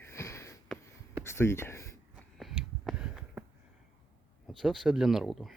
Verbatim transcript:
стоїть. Оце все для народу.